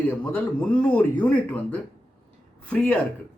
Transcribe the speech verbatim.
முதல் முந்நூறு யூனிட் வந்து ஃப்ரீயாக இருக்குது.